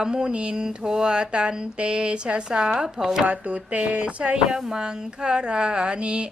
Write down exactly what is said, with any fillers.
มุนินโทตันเตชะสาภวตุเตชยมังคารานิ